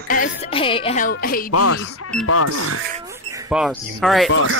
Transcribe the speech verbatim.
S A L A G. Boss. Boss. Boss. Alright.